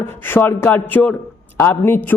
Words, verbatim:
সরকার চোর, আপনি